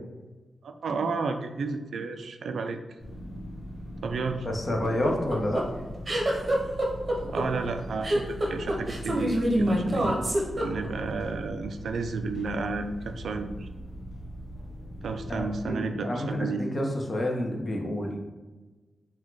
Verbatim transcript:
اه اه جهزت يا باشا، عيب عليك. طب يلا. بس غيرت ولا لا؟ اه لا لا، هحط لك شوية حاجات Somebody's جديدة reading كده my عشان ايه thoughts. نبقى نستلذ بالكام سؤال دول. طب استنى استنى نبدأ انا بسؤال ممكن اديك لذيذ. يا اسطى سؤال بيقول: